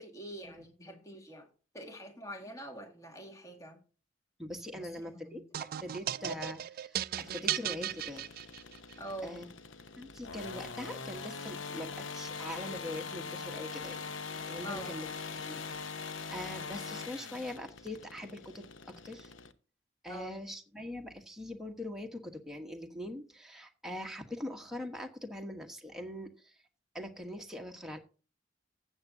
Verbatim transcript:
ايه يعني بتحبي فيها تقري حاجات معينة ولا اي حاجة؟ بصي انا لما ابتديت ابتديت آه، ابتديت روايات ياباني. اه. آه، بنتي كان وقتها كان لسه ما بقتش عالم الروايات منتشر قوي كده يعني. زمان اه. كان منتشر. آه بس شوية شوية بقى ابتديت أحب الكتب أكتر. آه اه. شوية بقى فيه برضه روايات وكتب يعني الاتنين. آه حبيت مؤخرا بقى كتب علم النفس، لأن أنا كان نفسي أوي أدخل علم